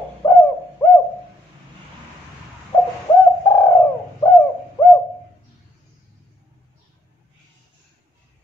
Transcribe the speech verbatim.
(no speech)